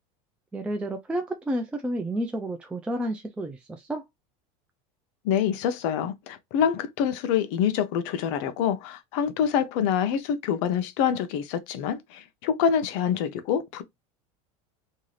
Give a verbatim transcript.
예를 들어 플랑크톤의 수를 인위적으로 조절한 시도도 있었어? 네, 있었어요. 플랑크톤 수를 인위적으로 조절하려고 황토살포나 해수 교반을 시도한 적이 있었지만 효과는 제한적이고